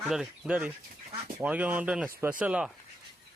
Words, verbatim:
இந்தாடி இந்தாடி உனக்கு ஒன்று என்ன ஸ்பெஷலா